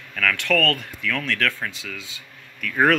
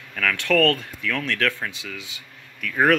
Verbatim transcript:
And I'm told the only difference is the early